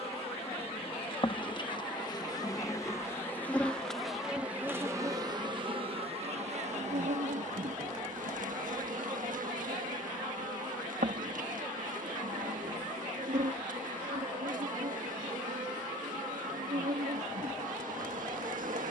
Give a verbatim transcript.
(no speech)